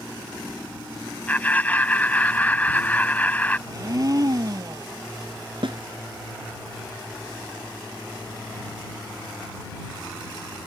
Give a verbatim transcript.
(no speech)